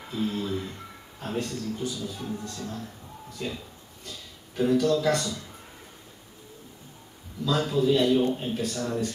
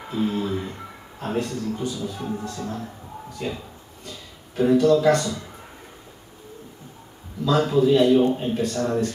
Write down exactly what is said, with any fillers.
y a veces incluso los fines de semana, ¿no es cierto? Pero en todo caso, mal podría yo empezar a describir